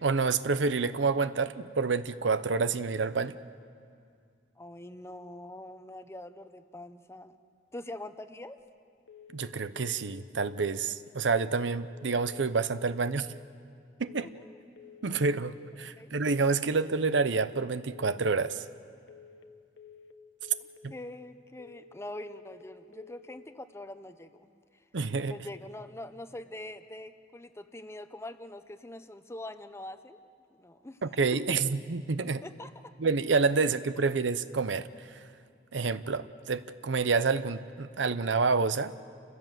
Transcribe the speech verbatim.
¿O no es preferible como aguantar por veinticuatro horas sin ir al baño? Ay, no, me daría dolor de panza. ¿Tú sí aguantarías? Yo creo que sí, tal vez. O sea, yo también, digamos que voy bastante al baño, pero, pero digamos que lo toleraría por veinticuatro horas. Que, que... No, y no, yo, yo creo que veinticuatro horas no llego. No llego, no, no, no soy de, de culito tímido como algunos que si no es en su baño no hacen. No. Ok. Bueno, y hablando de eso, ¿qué prefieres comer? Ejemplo, ¿te comerías algún, alguna babosa?